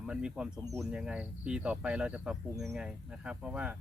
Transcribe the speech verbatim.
มันมีความสมบูรณ์ยังไงปีต่อไปเราจะปรับปรุงยังไงนะครับเพราะว่า